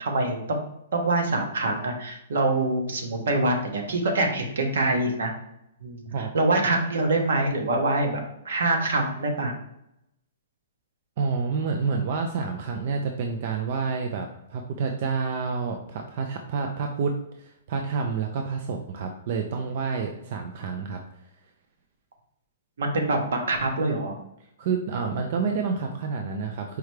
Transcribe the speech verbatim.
ทำไมต้องต้องไหว้สามครั้งอ่ะเราสมมติไปวัดอย่างเงี้ยพี่ก็แอบเห็นไกลๆอีกนะอืมเราครับไหว้ครั้งเดียวได้ไหมหรือว่าไหว้แบบห้าครั้งได้ไหมอ๋อเหมือนเหมือนว่าสามครั้งเนี่ยจะเป็นการไหว้แบบพระพุทธเจ้าพระพระพระพระพุทธพระธรรมแล้วก็พระสงฆ์ครับเลยต้องไหว้สามครั้งครับ มันเป็นแบบบังคับเลยเหรอคืออ่ามันก็ไม่ได้บังคับขนาดนั้นนะครับคือ